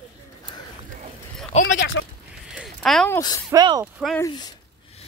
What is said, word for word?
Oh my gosh. I almost fell, friends.